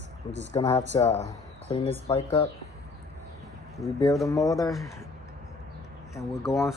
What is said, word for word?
I'm just gonna have to uh, clean this bike up, rebuild the motor, and we'll go on